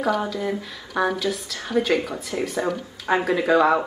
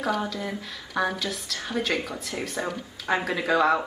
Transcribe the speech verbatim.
garden and just have a drink or two. So I'm gonna go out